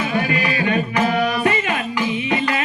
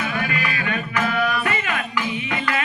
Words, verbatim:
(no speech)